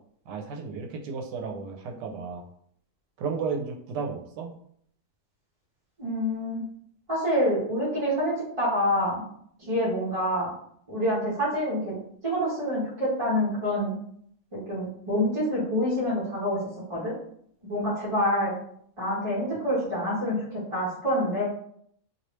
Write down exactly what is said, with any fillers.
아 사진 왜 이렇게 찍었어라고 할까봐 그런 거에 좀 부담 없어? 음, 사실 우리끼리 사진 찍다가 뒤에 뭔가 우리한테 사진 이렇게 찍어줬으면 좋겠다는 그런 좀 몸짓을 보이시면서 다가올 수 있었거든? 뭔가 제발 나한테 핸드폰을 주지 않았으면 좋겠다 싶었는데